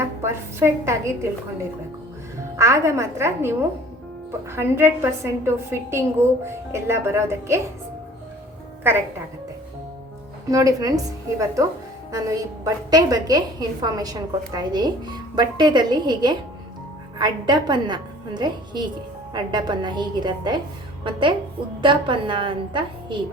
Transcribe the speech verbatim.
ಪರ್ಫೆಕ್ಟಾಗಿ ತಿಳ್ಕೊಂಡಿರಬೇಕು. ಆಗ ಮಾತ್ರ ನೀವು ಹಂಡ್ರೆಡ್ ಪರ್ಸೆಂಟು ಫಿಟ್ಟಿಂಗು ಎಲ್ಲ ಬರೋದಕ್ಕೆ ಕರೆಕ್ಟ್ ಆಗುತ್ತೆ. ನೋಡಿ ಫ್ರೆಂಡ್ಸ್, ಇವತ್ತು ನಾನು ಈ ಬಟ್ಟೆ ಬಗ್ಗೆ ಇನ್ಫಾರ್ಮೇಷನ್ ಕೊಡ್ತಾ ಇದ್ದೀನಿ. ಬಟ್ಟೆದಲ್ಲಿ ಹೀಗೆ ಅಡ್ಡಪನ್ನ ಅಂದರೆ ಹೀಗೆ ಅಡ್ಡಪನ್ನ ಹೀಗಿರುತ್ತೆ, ಮತ್ತು ಉದ್ದಪನ್ನ ಅಂತ ಹೀಗೆ